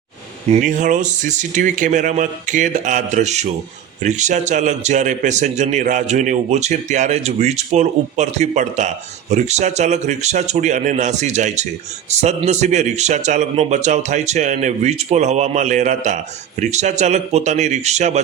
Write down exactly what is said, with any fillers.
નિહાળો સીસીટીવી કેમેરામાં કેદ આ દ્રશ્યો। રિક્ષા ચાલક જ્યારે પેસેન્જરની રાહ જોઈને ઊભો છે ત્યારે જ વીજપોલ ઉપરથી પડતા રિક્ષા ચાલક રિક્ષા છોડી અને નાસી જાય છે। સદનસીબે રિક્ષા ચાલકનો બચાવ થાય છે અને વીજપોલ હવામાં લહેરાતા રિક્ષા ચાલક પોતાની રિક્ષા